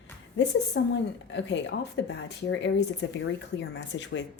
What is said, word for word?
This is someone, okay, off the bat here, Aries, it's a very clear message with